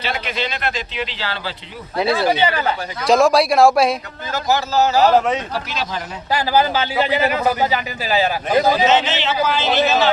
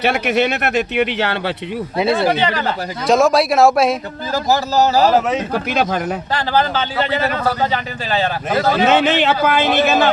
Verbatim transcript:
ਚੱਲ ਕਿਸੇ ਨੇ ਤਾਂ ਦਿੱਤੀ ਉਹਦੀ ਜਾਨ ਬਚ ਜੂ। ਨਹੀਂ ਨਹੀਂ ਸਹੀ। ਚਲੋ ਬਾਈ ਗਣਾਓ ਪੈਸੇ। ਕੱਪੀ ਦਾ ਫੜ ਲਾ ਹੁਣ। ਆ ਲੈ ਬਾਈ ਕੱਪੀ ਦਾ ਫੜ ਲੈ। ਧੰਨਵਾਦ ਮਾਲੀ ਦਾ ਜਿਹੜਾ ਸੌਦਾ ਜਾਂਦੇ ਨੂੰ ਦੇਣਾ ਯਾਰ। ਨਹੀਂ ਨਹੀਂ ਆਪਾਂ ਆਈ ਨਹੀਂ ਕਹਿੰਦਾ।